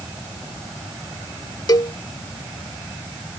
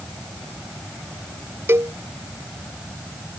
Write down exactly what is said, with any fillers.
(no speech)